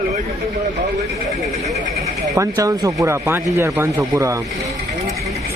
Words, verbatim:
પંચાવનસો પૂરા, પાંચ હજાર પાંચસો પૂરા.